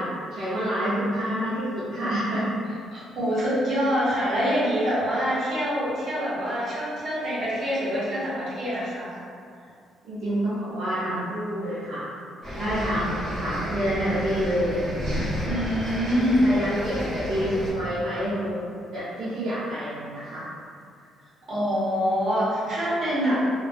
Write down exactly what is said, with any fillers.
ใช้เวลาให้คุ้มค่ามากที่สุดค่ะ โอ้โฮสุดยอดค่ะแล้วอย่างงี้แบบว่าเที่ยวเที่ยวแบบว่าชอบเที่ยวในประเทศหรือว่าเที่ยวต่างประเทศอะคะจริงๆต้องบอกว่าทั้งคู่เลยค่ะได้ทั้งต่างประเทศและในประเทศเลยอืแต่ยังมคิดจะบินไปไหมตรงแบบที่ที่อยากไปอย่างเงี้ยค่ะอ๋อถ้าเป็นแบบ